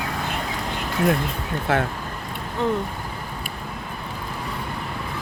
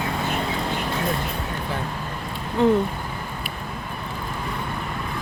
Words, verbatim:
ไม่เหมือนไม่ไฟอืม